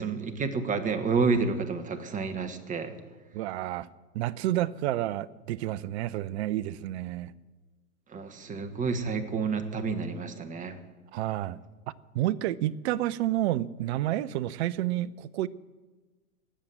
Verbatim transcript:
その池とかで泳いでる方もたくさんいらして、うわあ、夏だからできますね。それね、いいですね。もうすごい最高な旅になりましたね。はい。あ、もう一回行った場所の名前、その最初にここ